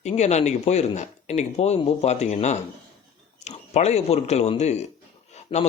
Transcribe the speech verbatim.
இங்கே நான் இன்றைக்கி போயிருந்தேன். இன்றைக்கி போகும்போது பார்த்திங்கன்னா பழைய பொருட்கள் வந்து நம்ம